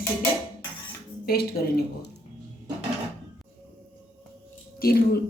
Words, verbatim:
থেকে পেস্ট করে নেব। তিল